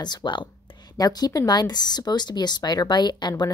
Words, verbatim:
as well. Now keep in mind this is supposed to be a spider bite, and when